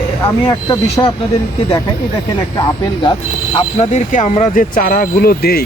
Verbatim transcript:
আমি একটা বিষয় আপনাদেরকে দেখাই, এই দেখেন একটা আপেল গাছ। আপনাদেরকে আমরা যে চারাগুলো দেই